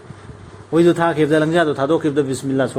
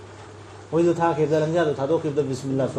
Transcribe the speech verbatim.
ꯃꯣꯏꯗꯣ ꯊꯥꯈꯤꯕꯗ ꯂꯪꯖꯥꯗꯣ ꯊꯥꯗꯣꯛꯈꯤꯕꯗ ꯕꯤꯁꯃꯤꯜꯂꯥ